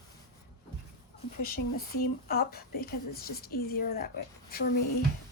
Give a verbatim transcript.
I'm pushing the seam up because it's just easier that way for me